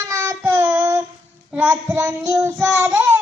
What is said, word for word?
रात्रंदिवसा रे